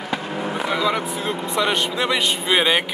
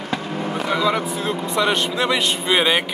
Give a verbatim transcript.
Agora decidiu começar a chover, não é bem chover, é